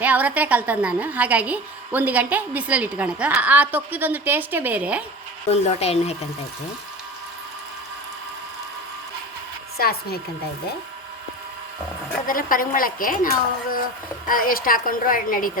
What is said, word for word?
ಅವ್ರ ಹತ್ರ ಕಲ್ತದ್ದು ನಾನು. ಹಾಗಾಗಿ ಒಂದು ಗಂಟೆ ಬಿಸಿಲಲ್ಲಿ ಇಟ್ಕೊಳಕ್ಕೆ. ಆ ತೊಕ್ಕಿದೊಂದು ಟೇಸ್ಟೇ ಬೇರೆ. ಒಂದು ಲೋಟ ಎಣ್ಣೆ ಹಾಕಂತ ಇದ್ದೆ, ಸಾಸಿವೆ ಹಾಕಂತ ಇದ್ದೆ. ಅದೆಲ್ಲ ಪರಿಮಳಕ್ಕೆ ನಾವು ಎಷ್ಟು ಹಾಕೊಂಡ್ರು ಅದು ನಡೀತದೆ.